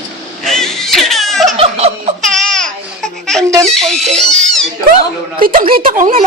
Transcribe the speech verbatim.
Ang dimples eh. Kitang-kita ko nga.